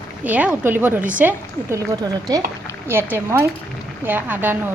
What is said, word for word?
এয়া উতলিব ধৰিছে। উতলিব ধৰোঁতে ইয়াতে মই এয়া আদা নহৰু